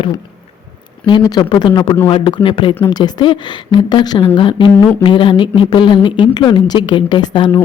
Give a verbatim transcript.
నేను చంపుతున్నప్పుడు నువ్వు అడ్డుకునే ప్రయత్నం చేస్తే నిర్దాక్షిణంగా నిన్ను, మీరాని, నీ పిల్లల్ని ఇంట్లో నుంచి గెంటేస్తాను.